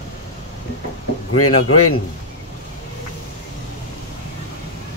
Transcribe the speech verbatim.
Green na green.